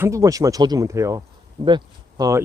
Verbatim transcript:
한두 번씩만 줘주면 돼요. 근데 어,